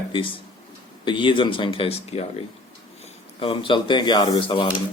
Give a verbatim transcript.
पैंतीस, तो ये जनसंख्या इसकी आ गई। अब हम चलते हैं ग्यारहवें सवाल में।